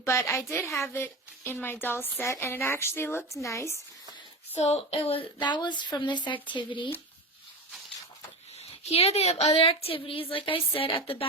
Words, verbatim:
But I did have it in my doll set, and it actually looked nice. So it was that was from this activity. Here they have other activities, like I said, at the back.